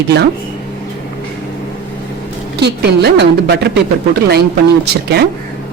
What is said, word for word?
Cake டின்ல நான் வந்து butter paper போட்டு லைன் பண்ணி வச்சிருக்கேன்.